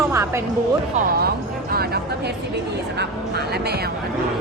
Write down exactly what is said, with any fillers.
เข้ามาเป็นบูธของด็อกเตอร์เพชร ซี บี ดี สำหรับหมาและแมว